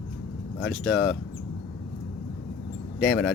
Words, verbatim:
I just, uh, damn it, I